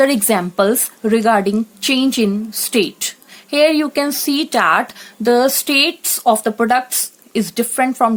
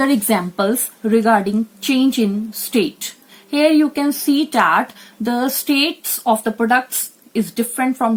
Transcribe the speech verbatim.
Examples regarding change in state. Here you can see that the states of the products is different from